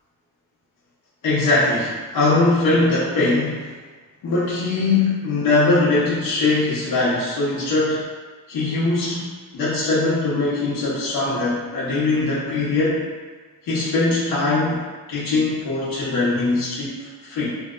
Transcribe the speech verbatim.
Exactly. Arun felt that pain, but he never let it shake his life. So instead, he used that struggle to make himself stronger. And during that period, he spent time teaching poor children in his street free.